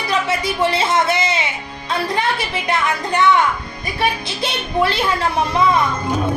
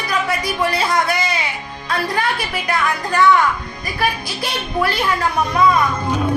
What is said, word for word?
द्रौपदी बोले हवे अंधरा के बेटा अंधरा तेकर एक एक बोली है ना मम्मा।